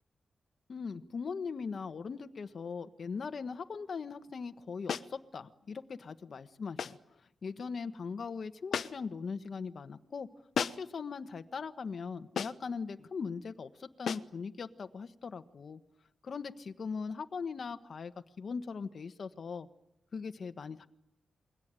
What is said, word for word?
음, 부모님이나 어른들께서 옛날에는 학원 다니는 학생이 거의 없었다. 이렇게 자주 말씀하셔. 예전엔 방과 후에 친구들이랑 노는 시간이 많았고 학교 수업만 잘 따라가면 대학 가는데 큰 문제가 없었다는 분위기였다고 하시더라고. 그런데 지금은 학원이나 과외가 기본처럼 돼 있어서 그게 제일 많이